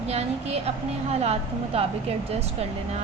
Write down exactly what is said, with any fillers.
यानी कि अपने हालात के मुताबिक एडजस्ट कर लेना।